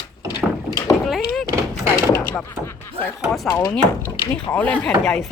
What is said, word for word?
เล็กๆใส่แบบใส่คอเสาอย่างเงี้ยนี่เขาเล่นแผ่นใหญ่